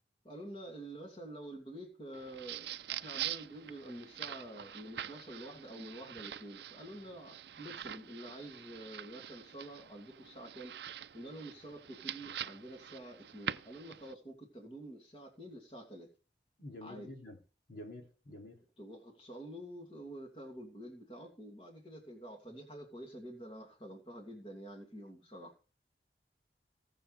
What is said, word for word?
قالوا لنا ال- مثلا لو البريك آه، احنا عندنا البريك بيبقى من الساعة من اتناشر لواحدة أو من واحدة لاتنين، فقالوا لنا فليكسبل اللي عايز آه، مثلا الصلاة عندكم الساعة كام؟ قلنا لهم الصلاة بتبتدي عندنا الساعة اتنين، قالوا لنا خلاص ممكن تاخدوه من الساعة اتنين للساعة تلاتة جميل عادي، جدا. جميل جميل. تروحوا تصلوا وتاخدوا البريك بتاعكم وبعد كده ترجعوا، فدي حاجة كويسة جدا أنا احترمتها جدا يعني فيهم بصراحة.